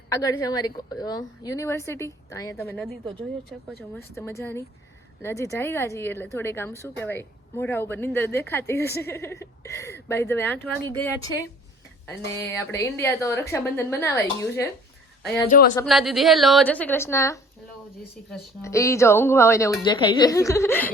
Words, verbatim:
આગળ છે અમારી યુનિવર્સિટી, તો અહીંયા તમે નદી તો જોઈ જ શકો છો મસ્ત મજાની. અને હજી જાગ્યા છીએ એટલે થોડીક આમ શું કહેવાય મોઢા ઉપર નીંદર દેખાતી હશે. ભાઈ તમે આઠ વાગી ગયા છે અને આપણે ઇન્ડિયા તો રક્ષાબંધન બનાવાઈ ગયું છે. અહીંયા જો સપના દીદી હેલો જય શ્રી કૃષ્ણ. હેલો જય શ્રી કૃષ્ણ. એ જો ઊંઘમાં હોય ને એવું જ દેખાય છે.